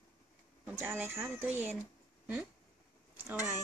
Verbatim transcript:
ผมจะอะไรคะในตู้เย็นหืมเอาอะไร